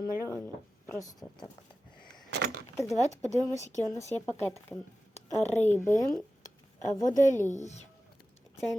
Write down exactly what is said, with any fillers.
намальований просто так. Так, давайте подивимося, які у нас є пакетики. Риби, водолій. Це